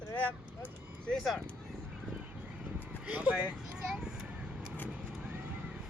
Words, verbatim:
Teriak. Caesar. Okay.